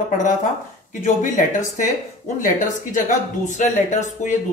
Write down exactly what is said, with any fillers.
पढ़ रहा था कि जो भी लेटर्स थे उन लेटर्स की जगह दूसरे लेटर्स को ये